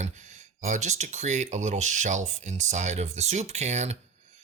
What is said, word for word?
uh, just to create a little shelf inside of the soup can